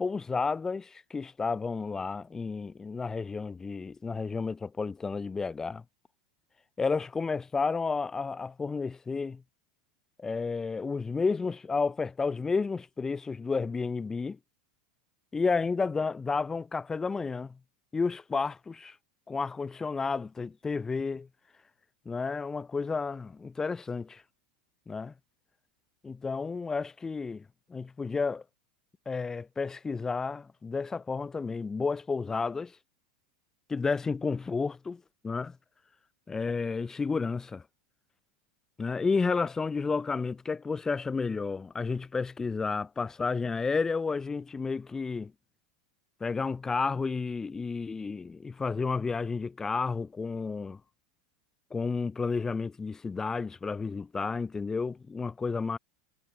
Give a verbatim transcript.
pousadas que estavam lá em na região de na região metropolitana de B H, elas começaram a a a fornecer, eh, os mesmos a ofertar os mesmos preços do Airbnb e ainda da davam café da manhã. E os quartos com ar-condicionado, T TV, né, uma coisa interessante, né. Então acho que a gente podia, eh, pesquisar dessa forma também, boas pousadas que dessem conforto, né, eh, e segurança, né. E em relação ao deslocamento, o que é que você acha melhor? A gente pesquisar passagem aérea ou a gente meio que pegar um carro e e e fazer uma viagem de carro com com um planejamento de cidades para visitar, entendeu? Uma coisa mais